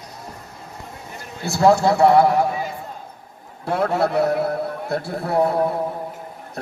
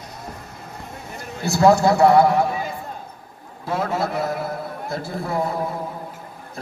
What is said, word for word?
इस बात के बाद बोर्ड नंबर चौंतीस